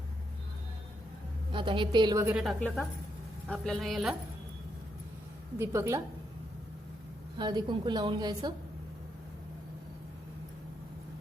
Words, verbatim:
आता हे तेल वगैरे टाकलं का आपल्याला याला दीपकला हळदी कुंकू लावून घ्यायचं।